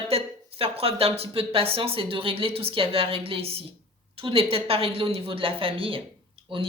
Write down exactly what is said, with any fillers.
Peut-être faire preuve d'un petit peu de patience et de régler tout ce qu'il y avait à régler ici. Tout n'est peut-être pas réglé au niveau de la famille, au